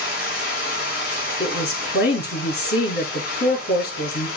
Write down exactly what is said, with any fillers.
It was plain to be seen that the poor horse was